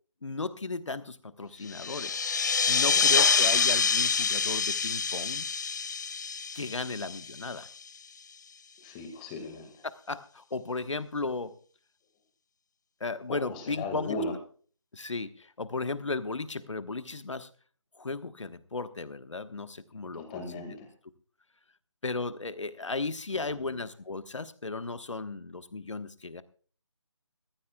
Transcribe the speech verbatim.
No tiene tantos patrocinadores. No creo que haya algún jugador de ping pong que gane la millonada. Sí, posiblemente. O por ejemplo, eh, bueno, o ping pong, alguno. Sí, o por ejemplo el boliche, pero el boliche es más juego que deporte, ¿verdad? No sé cómo lo Totalmente. consideres tú. Pero eh, eh, ahí sí hay buenas bolsas, pero no son los millones que ganan.